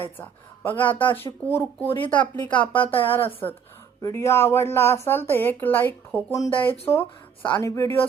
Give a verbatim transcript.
बघा आता अशी कुरकुरीत आपली कापा तयार असत। व्हिडिओ आवडला असेल तर एक लाईक ठोकून द्यायचो आणि व्हिडिओ